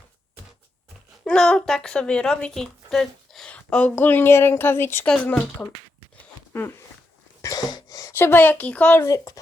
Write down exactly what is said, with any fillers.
No, tak sobie robić i to ogólnie rękawiczka z molką. Hmm. Trzeba jakikolwiek